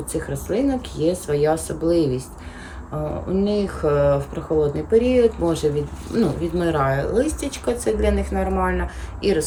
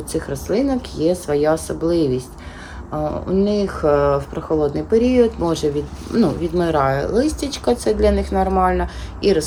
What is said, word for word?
У цих рослинок є своя особливість. У них в прохолодний період може від, ну, відмирає листячко, це для них нормально, і